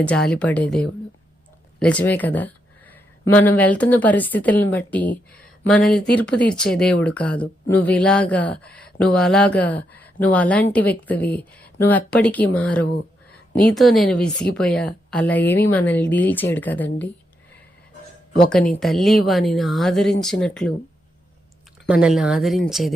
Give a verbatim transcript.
జాలిపడే దేవుడు. నిజమే కదా? మనం వెళ్తున్న పరిస్థితులను బట్టి మనల్ని తీర్పు తీర్చే దేవుడు కాదు. నువ్వు ఇలాగా, నువ్వు అలాగా, నువ్వు అలాంటి వ్యక్తివి, నువ్వు ఎప్పటికీ మారవు, నీతో నేను విసిగిపోయా, అలా ఏమీ మనల్ని డీల్ చేయడు కదండి. ఒకని తల్లి వానిని ఆదరించినట్లు మనల్ని ఆదరించేది